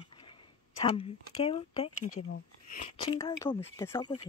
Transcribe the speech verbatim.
잠 깨울 때 이제 뭐 층간소음 있을 때 써보세요.